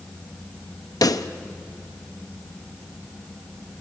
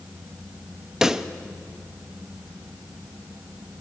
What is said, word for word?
(no speech)